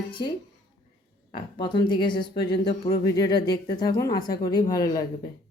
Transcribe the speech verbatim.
দিচ্ছি। প্রথম থেকে শেষ পর্যন্ত পুরো ভিডিওটা দেখতে থাকুন, আশা করি ভালো লাগবে।